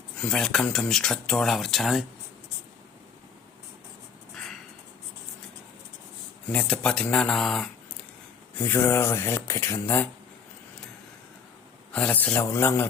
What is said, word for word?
Welcome to Mister Todd, our channel. நேற்று பார்த்தீங்கன்னா நான் யூடியூபில் ஒரு ஹெல்ப் கேட்டிருந்தேன். அதில் சில உள்ளங்கள்